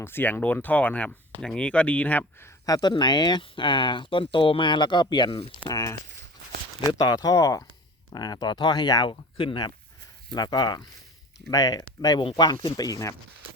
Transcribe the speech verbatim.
เสี่ยงโดนท่อนะครับอย่างนี้ก็ดีนะครับถ้าต้นไหนอ่าต้นโตมาแล้วก็เปลี่ยนอ่าหรือต่อท่ออ่าต่อท่อให้ยาวขึ้นนะครับแล้วก็ได้ได้วงกว้างขึ้นไปอีกนะครับ